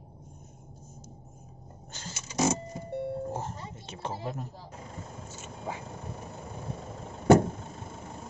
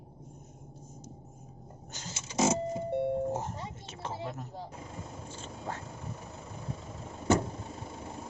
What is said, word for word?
โอ้เก็บของแป๊บนึงไป